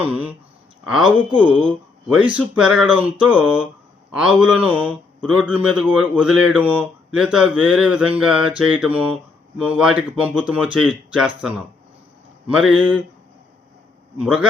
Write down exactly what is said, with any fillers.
ఆవుకు వయసు పెరగడంతో ఆవులను రోడ్ల మీదకు వదిలేయడమో లేదా వేరే విధంగా చేయటమో వాటికి పంపుతామో చే చేస్తున్నాం. మరి మృగ